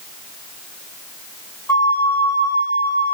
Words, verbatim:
(no speech)